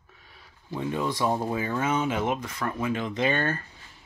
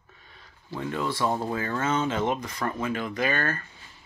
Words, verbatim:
Windows all the way around. I love the front window there.